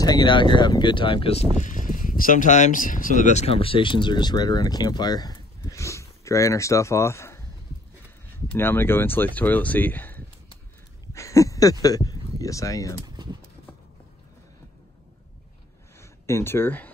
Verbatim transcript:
hanging out here, having a good time, because sometimes some of the best conversations are just right around a campfire, drying our stuff off. Now I'm gonna go insulate the toilet seat. Yes, I am. Enter